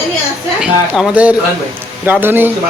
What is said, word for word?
আমাদের রাঁধুনি